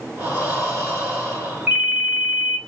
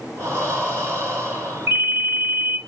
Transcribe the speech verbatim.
(no speech)